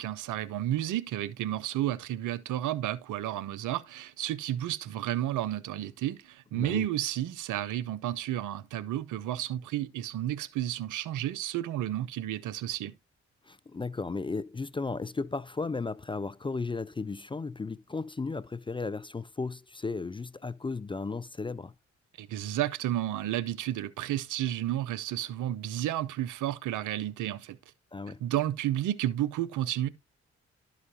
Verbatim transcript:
hein. Ça arrive en musique avec des morceaux attribués à Torah, Bach ou alors à Mozart, ce qui booste vraiment leur notoriété. Bah Mais oui. aussi, ça arrive en peinture, hein. Un tableau peut voir son prix et son exposition changer selon le nom qui lui est associé. D'accord, mais et justement, est-ce que parfois, même après avoir corrigé l'attribution, le public continue à préférer la version fausse, tu sais, heu, juste à cause d'un nom célèbre? Exactement, hein. L'habitude et le prestige du nom restent souvent bien plus forts que la réalité en fait. Ah ouais. Dans le public, beaucoup continuent